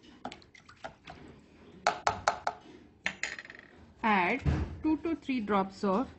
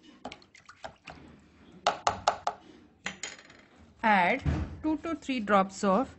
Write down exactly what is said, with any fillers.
Add two to three drops of